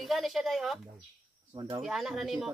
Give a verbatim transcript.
Bigan siya dayo. Si anak na nimo.